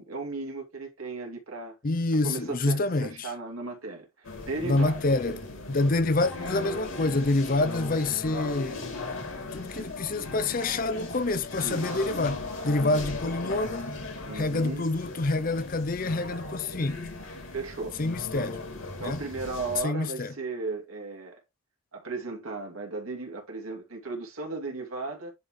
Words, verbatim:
é o mínimo que ele tem ali para começar justamente. a se achar na, na matéria. Derivada. Na matéria. Da derivada é a mesma coisa. A derivada vai ser tudo que ele precisa para se achar no começo, para saber derivar. Derivada de polinômio, regra do produto, regra da cadeia, regra do quociente. Fechou. Sem mistério. Então, né? A primeira hora Sem vai mistério. ser é, apresentar, vai dar deri- apresenta a introdução da derivada,